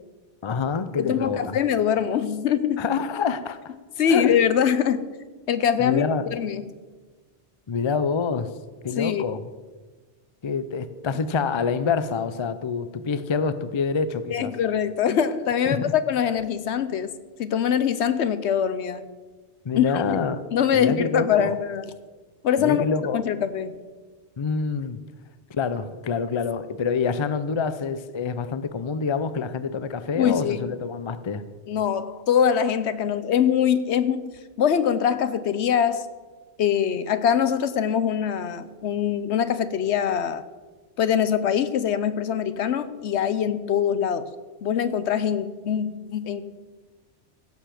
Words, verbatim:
Ajá, ¿qué Yo te tomo café y provoca? me duermo. Sí, de verdad. El café a mí me Mirá, duerme. mirá vos, qué Sí. loco. Que te- estás hecha a la inversa, o sea, tu, tu pie izquierdo es tu pie derecho, Es quizás. correcto. También me pasa con los energizantes. Si tomo energizante me quedo dormida. No, Mirá, no me mirá qué despierta para loco. nada. Por eso no Mirá me qué gusta mucho el loco. café. Mm, claro, claro, claro. Pero ¿y allá en Honduras es, es bastante común, digamos, que la gente tome café Uy, o se suele sí. tomar más té? No, toda la gente acá no, es muy, es, mu- vos encontrás cafeterías, eh, acá nosotros tenemos una, un- una cafetería pues de nuestro país que se llama Expreso Americano y hay en todos lados. Vos la encontrás en, en